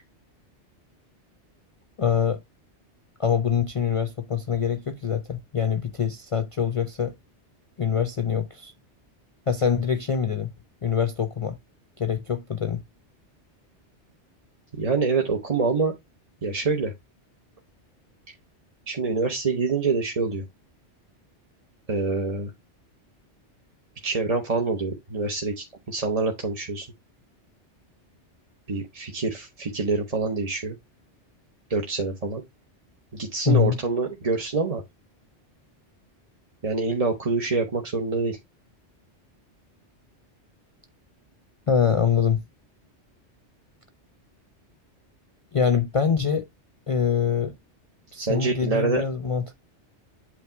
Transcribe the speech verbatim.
Aa, ama bunun için üniversite okumasına gerek yok ki zaten. Yani bir tesisatçı olacaksa üniversite niye okuyorsun? Ha sen direkt şey mi dedin? Üniversite okuma. Gerek yok mu dedin? Yani evet okuma ama ya şöyle. Şimdi üniversiteye gidince de şey oluyor. Ee, bir çevren falan oluyor. Üniversitedeki insanlarla tanışıyorsun. Bir fikir, fikirlerin falan değişiyor. Dört sene falan. Hı Gitsin hı. ortamı görsün ama yani illa okuduğu şey yapmak zorunda değil. Ha, anladım. Yani bence eee, Sence senin dediğin ileride biraz mantıklı.